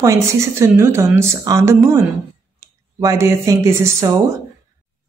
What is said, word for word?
zero point six two newtons on the moon. Why do you think this is so?